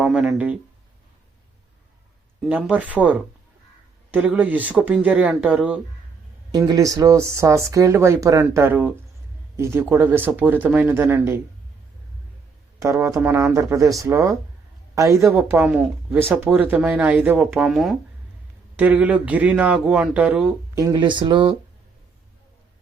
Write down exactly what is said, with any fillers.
Common అండి. Number four, తెలుగులో ఇసుక పింజరి అంటారు, ఇంగ్లీష్లో సాస్కేల్డ్ వైపర్ అంటారు. ఇది కూడా విషపూరితమైనదేనండి. తర్వాత మన ఆంధ్రప్రదేశ్లో ఐదవ పాము, విషపూరితమైన ఐదవ పాము, తెలుగులో గిరినాగు అంటారు, ఇంగ్లీష్లో